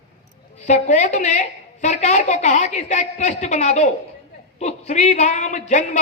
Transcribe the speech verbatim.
court ने सरकार को कहा कि इसका एक ट्रस्ट बना दो, तो श्री राम जन्म